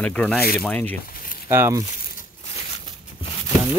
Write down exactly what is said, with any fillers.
a grenade in my engine. Um, and